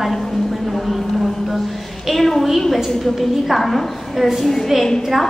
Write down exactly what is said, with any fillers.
come noi il mondo, e lui invece, il più pellicano, eh, si sventra